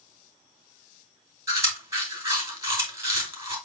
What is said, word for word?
(no speech)